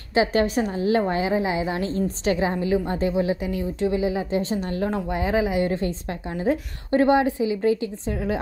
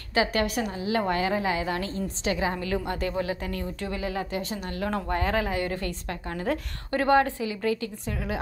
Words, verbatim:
ഇത് അത്യാവശ്യം നല്ല വൈറലായതാണ്. ഇൻസ്റ്റഗ്രാമിലും അതേപോലെ തന്നെ യൂട്യൂബിലെല്ലാം അത്യാവശ്യം നല്ലോണം വൈറലായ ഒരു ഫേസ് പാക്കാണിത്. ഒരുപാട് സെലിബ്രിറ്റീസ്